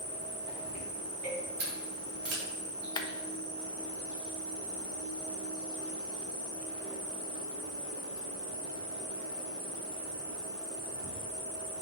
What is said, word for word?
(no speech)